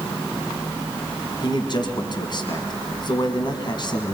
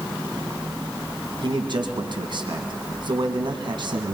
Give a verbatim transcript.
You knew just what to expect. So when the nuthatch said